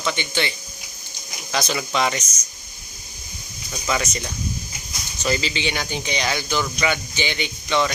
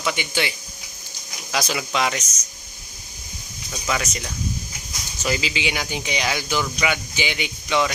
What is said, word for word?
Kapatid to eh. Kaso nagpares. Nagpares sila. So ibibigay natin kay Aldor Brad Jeric Flores.